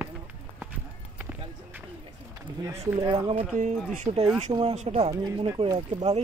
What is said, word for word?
আসলে রাঙামাটি দৃশ্যটা এই সময় আসাটা আমি মনে করি একেবারে